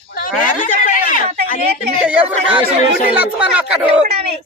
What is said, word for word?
Laxman Okkadu